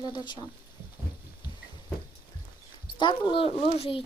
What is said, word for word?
глядачам. Став ложить.